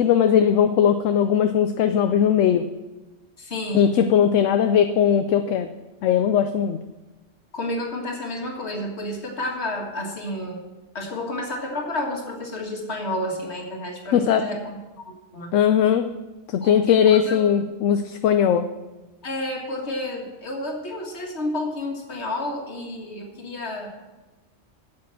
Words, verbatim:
mas eles vão colocando algumas músicas novas no meio. Sim. E, tipo, não tem nada a ver com o que eu quero. Aí eu não gosto muito. Comigo acontece a mesma coisa. Por isso que eu tava, assim... Acho que eu vou começar até a procurar alguns professores de espanhol, assim, na internet pra ver se eles Uhum. Tu tem interesse em música espanhola? É, porque eu, eu tenho, eu sei assim, um pouquinho de espanhol e eu queria